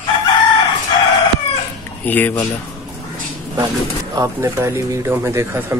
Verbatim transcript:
ये वाला पहले आपने पहली वीडियो में देखा था।